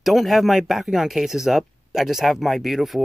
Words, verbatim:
don't have my Bakugan cases up. I just have my beautiful